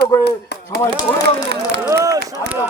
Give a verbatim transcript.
সবাই